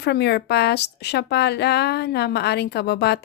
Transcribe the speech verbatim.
from your past, siya pala na maaring kababata